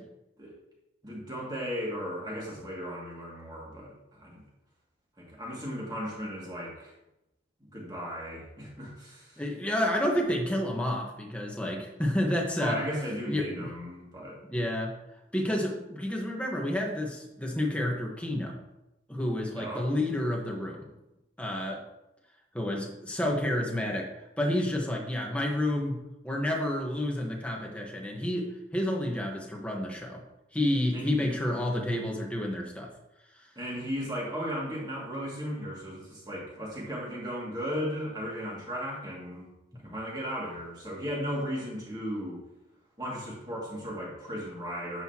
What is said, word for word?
don't they, or I guess that's later on we learn more, but I'm, like, I'm assuming the punishment is like, goodbye. Yeah, I don't think they kill him off because like, that's... Uh, well, I guess they do lead him, but... Yeah, because, because remember, we have this, this new character, Kina, who is like oh. the leader of the room, uh, who is so charismatic, but he's just like, yeah, my room, we're never losing the competition, and he his only job is to run the show. He he makes sure all the tables are doing their stuff. And he's like, oh yeah, I'm getting out really soon here, so it's just like, let's keep everything going good, everything on track, and I can finally get out of here. So he had no reason to want to support some sort of like prison riot or